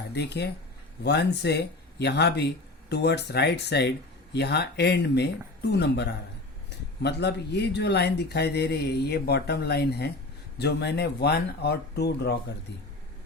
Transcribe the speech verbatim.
देखिए वन से यहाँ भी टुवर्ड्स राइट साइड यहाँ एंड में टू नंबर आ रहा है। मतलब ये जो लाइन दिखाई दे रही है ये बॉटम लाइन है जो मैंने वन और टू ड्रॉ कर दी।